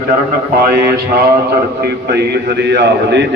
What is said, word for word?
ਚਰਨ ਪਾਏ ਸਾ ਧਰਤੀ ਪਈ ਹਰਿਆਵਲੀ।